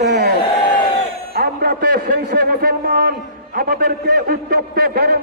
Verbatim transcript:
আমরা তো সেই সে মুসলমান, আমাদেরকে উত্তপ্ত গরম